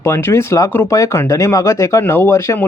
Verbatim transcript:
पंचवीस लाख रुपये खंडणी मागत एका नऊ वर्षीय